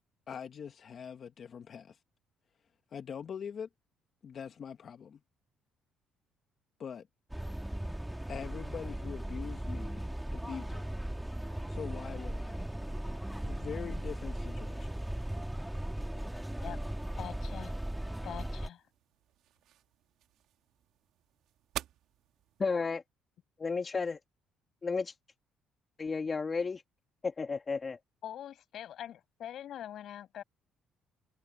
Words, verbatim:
I just have a different path. I don't believe it. That's my problem. But everybody who abused me believed it. So why would I? Very different situation. Yep. Gotcha. Gotcha. All right. Let me try to. Let me. Are y'all ready? Oh, spit, and spit another one out, girl.